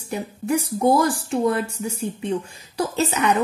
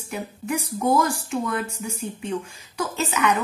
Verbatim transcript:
System, this goes towards the CPU. तो इस arrow